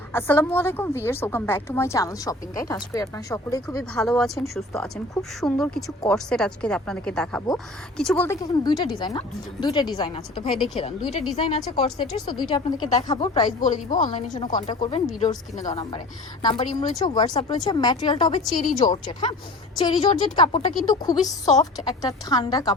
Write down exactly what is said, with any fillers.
আসসালামু আলাইকুম viewers, welcome back to my channel shopping guide. আজকে আপনারা সকলেই খুবই ভালো আছেন, সুস্থ আছেন। খুব সুন্দর কিছু কর্সেট আজকে আপনাদেরকে দেখাবো। কিছু বলতে কি এখানে দুইটা ডিজাইন না দুইটা ডিজাইন আছে, তো ভাই দেখিয়ে দেন। দুইটা ডিজাইন আছে কর্সেটের, তো দুইটা আপনাদেরকে দেখাবো। প্রাইস বলে দিব, অনলাইনের জন্য কন্ট্যাক্ট করবেন ভিডিওর স্ক্রিনে দেওয়া নাম্বারে। নাম্বার ইম রয়েছে, হোয়াটসঅ্যাপ রয়েছে। ম্যাটেরিয়ালটা হবে চেরি জর্জেট। হ্যাঁ, চেরি জর্জেট কাপড়টা কিন্তু খুবই সফট, একটা ঠান্ডা কাপড়।